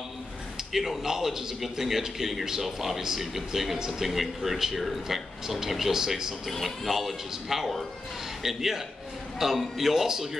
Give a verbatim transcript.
Um, you know, knowledge is a good thing. Educating yourself, obviously, a good thing. It's a thing we encourage here. In fact, sometimes you'll say something like, knowledge is power. And yet, um, you'll also hear